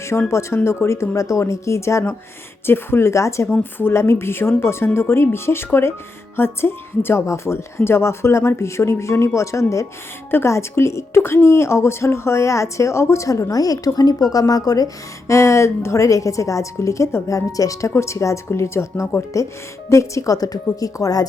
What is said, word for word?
ভীষণ পছন্দ করি, তোমরা তো অনেকেই জানো যে ফুল গাছ এবং ফুল আমি ভীষণ পছন্দ করি, বিশেষ করে হচ্ছে জবা ফুল। জবা ফুল আমার ভীষণই ভীষণই পছন্দের। তো গাছগুলি একটুখানি অগোছালো হয়ে আছে, অগোছালো নয়, একটুখানি পোকামা করে ধরে রেখেছে গাছগুলিকে। তবে আমি চেষ্টা করছি গাছগুলির যত্ন করতে, দেখছি কতটুকু কি করা